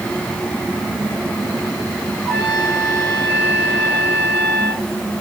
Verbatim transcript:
(no speech)